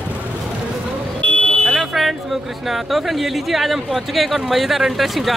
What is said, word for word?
Hello friends, मैं कृष्णा। तो friend ये लीजिए, आज हम पहुंच चुके हैं एक और मजेदार इंटरेस्टिंग